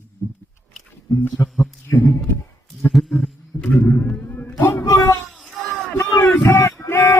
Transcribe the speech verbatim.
정도야! 하나, 둘, 셋, 넷!